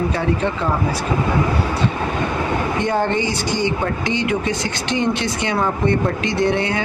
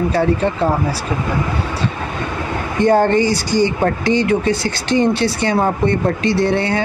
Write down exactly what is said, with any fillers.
जानकारी का काम है इसके ऊपर। ये आ गई इसकी एक पट्टी जो कि सिक्सटी इंचेस की हम आपको ये पट्टी दे रहे हैं।